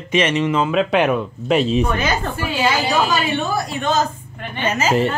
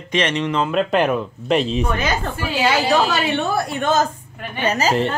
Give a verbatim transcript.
Tiene un nombre, pero bellísimo. Por eso, porque sí, hay dos Marilu y dos René. René. Sí.